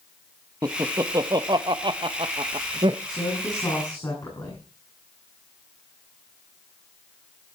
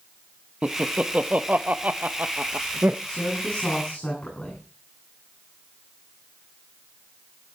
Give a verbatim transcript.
Serve the sauce separately.